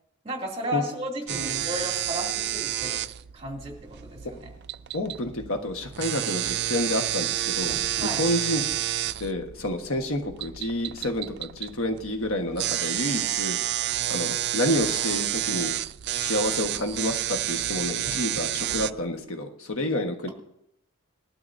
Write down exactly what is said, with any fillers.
なんかそれは正直にいろいろ探しすぎてる感じってことですよね。オープンっていうか、あと社会学の実験であったんですけど、日本人ってその先進国 ジーセブン とか ジートゥエンティー ぐらいの中で唯一あの何をしている時に幸せを感じますかっていう質問のいちいが食だったんですけど、それ以外の国